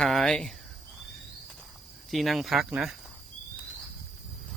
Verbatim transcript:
ท้ายที่นั่งพักนะ